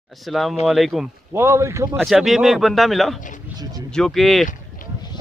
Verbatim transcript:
अस्सलामुअलैकुम। अच्छा, अभी हमें एक बंदा मिला जो कि